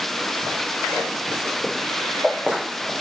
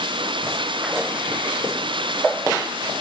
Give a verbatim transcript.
(no speech)